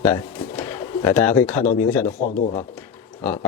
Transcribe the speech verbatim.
来，哎，大家可以看到明显的晃动哈，啊。